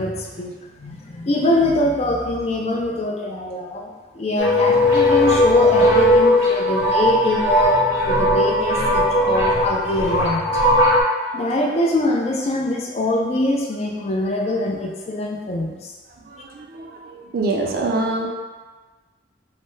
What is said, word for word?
would speak. Even without talking, even without a dialogue, a character can show everything through the way they walk, through the way they sit or how they react. Directors who understand this always make memorable and excellent films. Yes, uh,